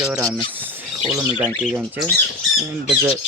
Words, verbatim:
Öğrenimiz kolumuzdan kelgancha bizni